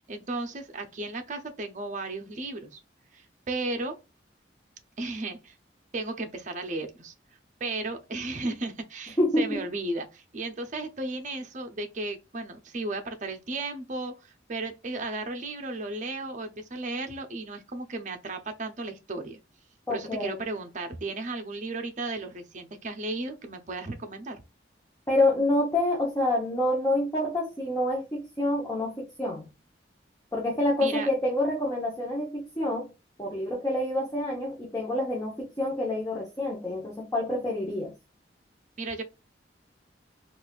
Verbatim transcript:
Entonces, aquí en la casa tengo varios libros, pero tengo que empezar a leerlos, pero se me olvida. Y entonces estoy en eso de que, bueno, sí, voy a apartar el tiempo, pero eh, agarro el libro, lo leo o empiezo a leerlo y no es como que me atrapa tanto la historia. Por eso Ok. te quiero preguntar, ¿tienes algún libro ahorita de los recientes que has leído que me puedas recomendar? Pero no te, o sea, no, no importa si no es ficción o no ficción. Porque es que la cosa es que Mira, tengo recomendaciones de ficción por libros que he leído hace años y tengo las de no ficción que he leído reciente. Entonces, ¿cuál preferirías? mira, yo